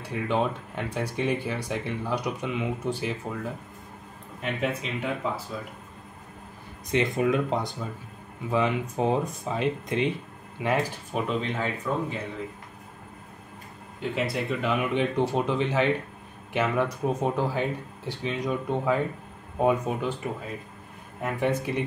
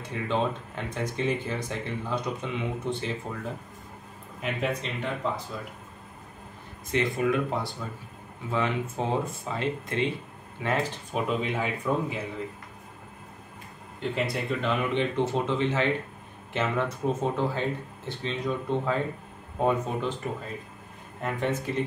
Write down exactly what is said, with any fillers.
three dot, and friends click here. Second last option, move to save folder, and friends enter password. Save folder password one four five three. Next, photo will hide from gallery. You can check your download guide. Two photo will hide, camera through photo hide, screenshot to hide, all photos to hide. And friends click